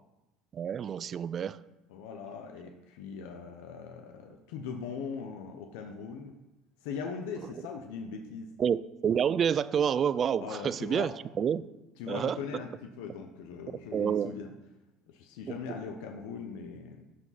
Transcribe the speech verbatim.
Ouais, moi aussi, Robert. Voilà, et puis euh, tout de bon euh, au Cameroun. C'est Yaoundé, c'est ça ou je dis une bêtise? Oh, c'est Yaoundé, exactement. Ouais, waouh, Voilà, tu c'est bien, tu vois, connais. tu vois, je connais Uh-huh. un petit peu, donc je, je m'en souviens. Je suis jamais allé au Cameroun, mais